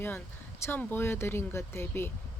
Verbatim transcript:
처음 보여드린 것 대비